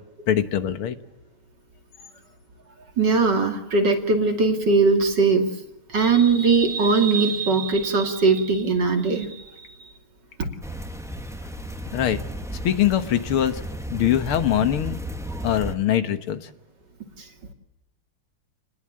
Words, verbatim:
predictable, right? Yeah, predictability feels safe, and we all need pockets of safety in our day. Right. Speaking of rituals, do you have morning or night rituals?